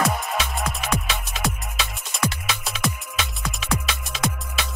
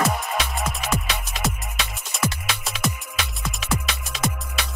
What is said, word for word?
(no speech)